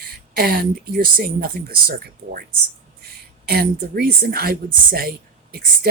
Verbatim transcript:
and you're seeing nothing but circuit boards. And the reason I would say extend